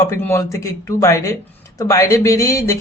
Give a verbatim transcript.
shopping mall থেকে একটু বাইরে, তো বাইরে বেরিয়েই